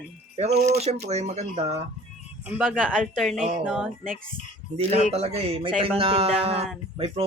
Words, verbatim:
Pero syempre maganda. Kumbaga alternate, oh, no? Next hindi week, lahat talaga eh. May time na tindahan. May